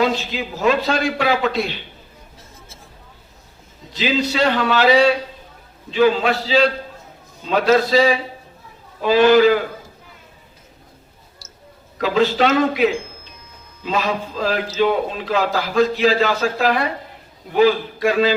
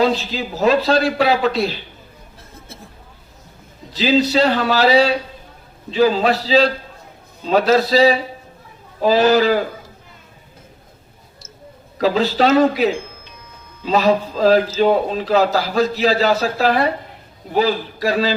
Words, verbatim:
उनकी बहुत सारी प्रॉपर्टी है जिनसे हमारे जो मस्जिद, मदरसे और कब्रिस्तानों के जो उनका तहफ़्फ़ुज़ किया जा सकता है वो करने